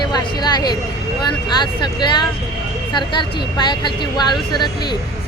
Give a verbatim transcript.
वाशीला आहेत, पण आज सगळ्या सरकारची पायाखालची वाळू सरकली.